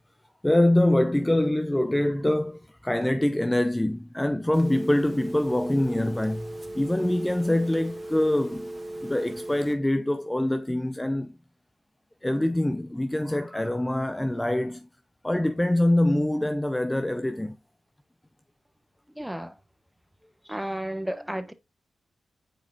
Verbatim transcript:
where the vertical glitch rotate the kinetic energy and from people to people walking nearby. Even we can set like uh, the expiry date of all the things and everything. We can set aroma and lights. All depends on the mood and the weather, everything. Yeah, and I think